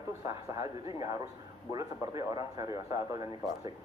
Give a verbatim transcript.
itu sah-sah aja, jadi nggak harus bulat seperti orang seriosa atau nyanyi klasik.